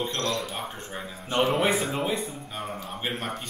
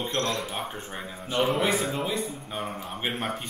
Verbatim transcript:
Go kill all the doctors right now. No, don't waste them. Don't waste them. No, no, no. I'm getting my piece.